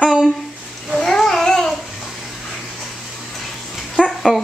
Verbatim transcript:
Oh. Uh-oh.